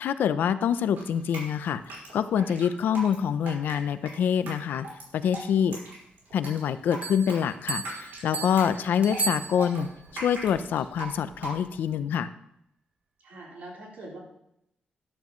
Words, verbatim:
ถ้าเกิดว่าต้องสรุปจริงๆอะค่ะก็ควรจะยึดข้อมูลของหน่วยงานในประเทศนะคะประเทศที่แผ่นดินไหวเกิดขึ้นเป็นหลักค่ะแล้วก็ใช้เว็บสากลช่วยตรวจสอบความสอดคล้องอีกทีหนึ่งค่ะค่ะแล้วถ้าเกิดว่า